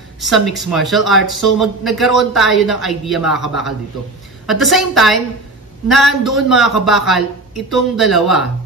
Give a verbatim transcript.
sa mixed martial arts. So mag nagkaroon tayo ng idea mga kabakal dito. At the same time, nandoon mga kabakal itong dalawa.